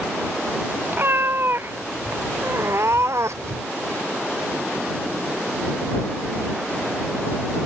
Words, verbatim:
(no speech)